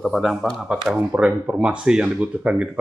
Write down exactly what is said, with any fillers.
Kota Padang, Pak, apakah memperoleh informasi yang dibutuhkan gitu, Pak?